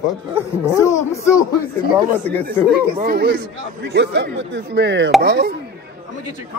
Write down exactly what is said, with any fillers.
Fuck up, bro. Sue him, sue him. His mom about to get sued, bro. What's, what's up with this man, bro? I'm gonna get your car.